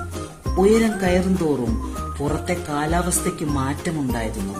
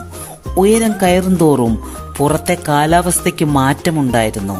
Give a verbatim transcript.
ഉയരം കയറുന്തോറും പുറത്തെ കാലാവസ്ഥയ്ക്ക് മാറ്റമുണ്ടായിരുന്നു.